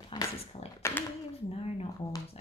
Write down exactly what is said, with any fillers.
Pisces Collective. No, not all.